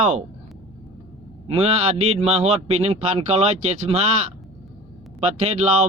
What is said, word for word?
เมื่ออดีตมาฮอดปีหนึ่งพันเก้าร้อยเจ็ดสิบห้าประเทศลาว